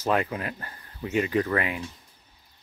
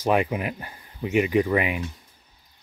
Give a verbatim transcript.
It's like when it we get a good rain.